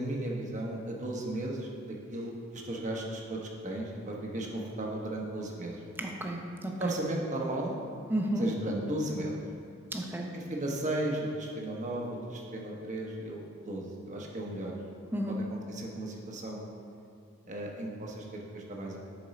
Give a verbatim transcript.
na minha visão, a doze meses daquilo dos teus gastos todos que tens e para viveres confortável durante doze meses. Ok, ok. Orçamento normal, seja Uhum. durante doze meses. Ok. Defina seis, outros definam nove, outros definam três, eu doze. Eu acho que é o melhor. Pode Uhum. acontecer sempre uma situação eh, em que possas ter que gastar mais